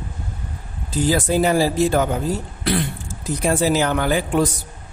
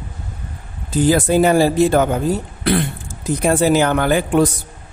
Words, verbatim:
ဒီအစိမ်းတန်းလည်းပြည့်တော့ပါပြီဒီ cancel နေရာမှာလည်း close